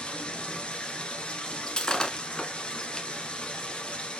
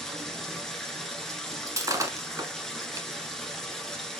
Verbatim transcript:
(no speech)